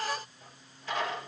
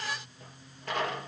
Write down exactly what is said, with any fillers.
(no speech)